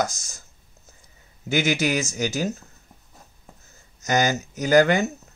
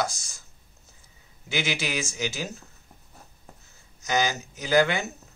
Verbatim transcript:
plus d dt is eighteen and eleven